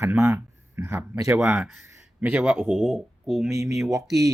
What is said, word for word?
คัญมากนะครับไม่ใช่ว่าไม่ใช่ว่าโอ้โหกูมีมีวอกกี้